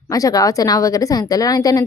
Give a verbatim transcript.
माझ्या गावाचं नाव वगैरे सांगितलं आणि त्यानंतर